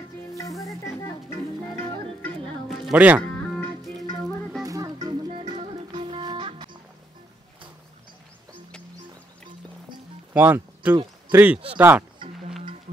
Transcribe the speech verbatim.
बढ़िया। One two three start.